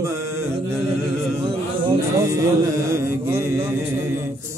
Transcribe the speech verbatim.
बदलने लगे।